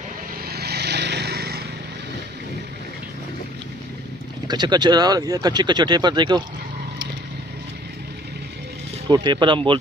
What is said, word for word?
कच्चे कच्चे कच्चे कचोटे पर देखो, को टेपर हम बोलते